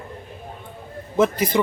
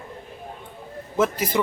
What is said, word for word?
बत्तीस रुपये